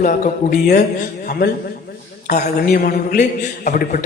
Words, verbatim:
ஆக்கக்கூடிய அமல். ஆக கண்ணியமானவர்களே, அப்படிப்பட்ட